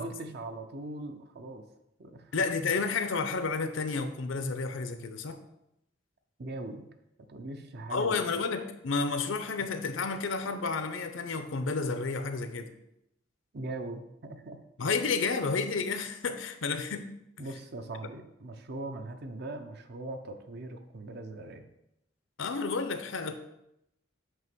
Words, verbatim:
خلصش على طول خلاص. لا دي تقريبا حاجه تبع الحرب العالميه الثانيه وقنبله ذريه وحاجه زي كده صح؟ جاوب، ما تقوليش حاجة اه ما انا بقول لك ما مشروع حاجه تت- تتعمل كده حرب عالميه تانية وقنبله ذريه وحاجه زي كده. جاوب. ما هي دي الاجابه، هي دي الاجابه. أنا- بص يا صاحبي، مشروع منهاتن ده مشروع تطوير القنبلة الذرية. اه انا بقول لك حاجة.